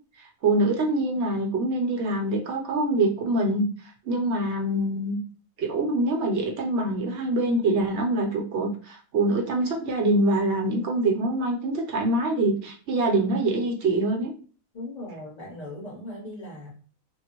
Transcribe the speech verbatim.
Phụ nữ tất nhiên là cũng nên đi làm để có có công việc của mình, nhưng mà, ừm, kiểu, nếu mà dễ cân bằng giữa hai bên thì đàn ông là trụ cột, phụ nữ chăm sóc gia đình và làm những công việc nó mang tính chất thoải mái thì cái gia đình nó dễ duy trì hơn ấy. Đúng rồi, bạn nữ vẫn phải đi làm.